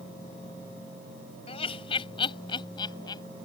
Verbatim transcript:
(no speech)